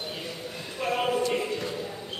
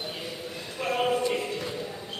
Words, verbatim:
twelve fifty.